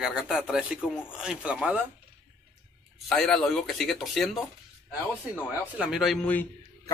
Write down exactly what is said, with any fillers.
garganta de atrás así como inflamada. Zaira lo digo que sigue tosiendo. A Ozzy no, a Ozzy la miro ahí muy